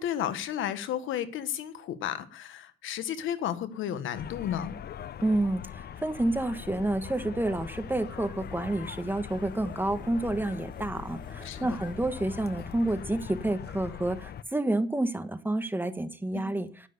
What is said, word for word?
对老师来说会更辛苦吧？实际推广会不会有难度呢？嗯，分层教学呢，确实对老师备课和管理是要求会更高，工作量也大啊。那是，很多学校呢，通过集体备课和资源共享的方式来减轻压嗯，力。